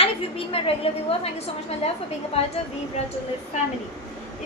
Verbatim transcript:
And if you've been my regular viewer, thank you so much, my love, for being a part of Vive Run to Live family.